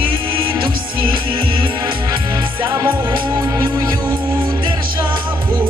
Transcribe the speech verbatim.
Дусі за могутню державу.